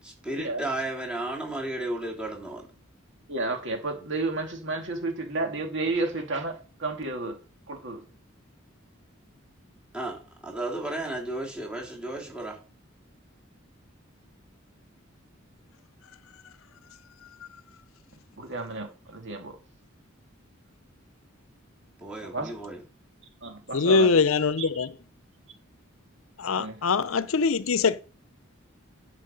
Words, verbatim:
Spirit ആയവനാണ് മറിയയുടെ ഉള്ളിൽ കടന്നു വന്നത്. അപ്പൊ ദൈവ മനുഷ്യ മനുഷ്യ സ്പിരിറ്റ് ഇല്ല, ദൈവിക സ്പിരിറ്റ് ആണ് കൗണ്ട് ചെയ്തത് കൊടുത്തത്. ആ അത് അത് പറയാനാ ജോഷ്. പക്ഷെ ജോഷ് പറ. ഞാനുണ്ട്. Actually it is A